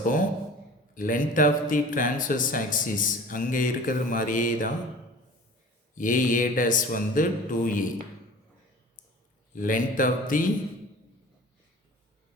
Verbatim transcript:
அப்போ length of the transverse axis அங்கே இருக்கிறது மாதிரியே தான் ஏஏ டேஸ் வந்து two A. Length of the